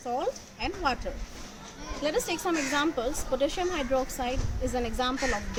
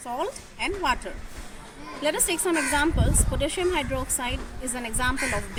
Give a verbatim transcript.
salt and water. Let us take some examples. Potassium hydroxide is an example of